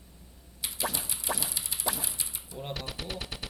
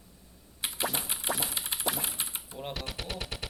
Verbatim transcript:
돌아가고